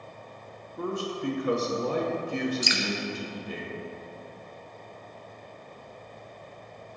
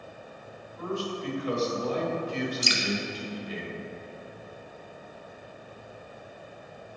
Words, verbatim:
First, because life gives a name to the game.